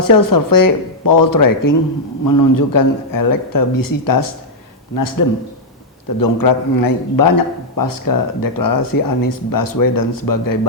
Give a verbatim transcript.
Hasil survei poll tracking menunjukkan elektabilitas Nasdem terdongkrak naik banyak pasca deklarasi Anies Baswedan sebagai